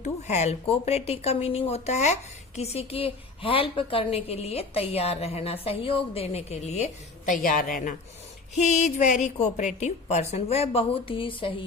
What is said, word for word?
To help. Cooperative का meaning होता है किसी की हेल्प करने के लिए तैयार रहना, सहयोग देने के लिए तैयार रहना। He is very cooperative person, वह बहुत ही सही